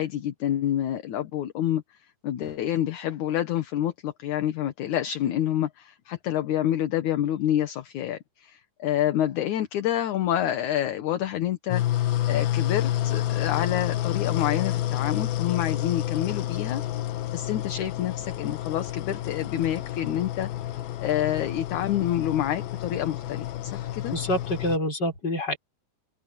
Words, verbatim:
عادي جدًا ما الأب والأم مبدئيًا بيحبّوا ولادهم في المطلق يعني، فما تقلقش من إن هُم حتى لو بيعملوا ده بيعملوه بنيّة صافية يعني. آآ مبدئيًا كده هُم آآ واضح إن أنت آآ كبرت على طريقة معيّنة في التعامل، فهُم عايزين يكمّلوا بيها، بس أنت شايف نَفْسك إن خلاص كبرت بما يكفي إن أنت آآ يتعاملوا معاك بطريقة مختلفة، صح كده؟ بالضبط كده، بالضبط، دي حقيقة.